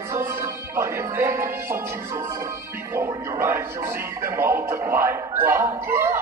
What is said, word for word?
But if they're so true, so before your eyes you'll see them multiply. Wow.